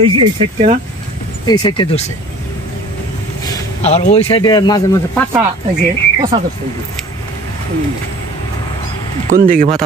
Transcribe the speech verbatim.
এই এই সাইডটা না এই সাইডটা ধরছে আর ওই সাইডে মাঝে মাঝে পাতা এই যে পচা ধরছে কোন দিকে পাতা